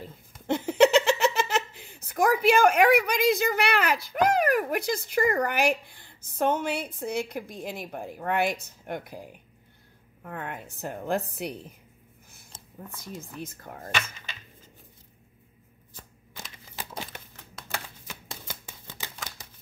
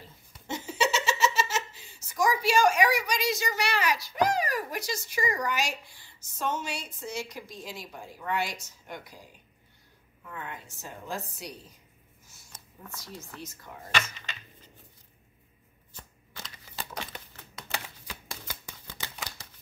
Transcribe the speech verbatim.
Scorpio, everybody's your match. Woo! Which is true, right? Soulmates, it could be anybody, right? Okay. All right, so let's see. Let's use these cards.